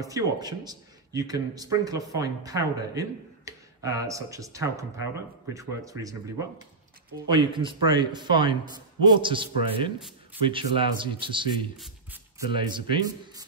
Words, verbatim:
A few options. You can sprinkle a fine powder in, uh, such as talcum powder, which works reasonably well. Or you can spray fine water spray in, which allows you to see the laser beam.